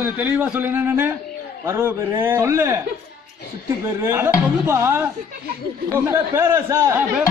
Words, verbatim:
தெளிவா சொல்லு என்னன்னு பருவ பேரு சொல்லு சுத்தி பேரு சொல்லுப்பா பேரா சார்